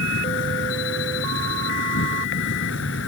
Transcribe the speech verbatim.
(no speech)